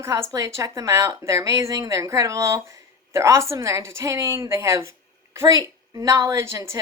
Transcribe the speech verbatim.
Cosplay, check them out. They're amazing, they're incredible, they're awesome, they're entertaining, they have great knowledge and tips.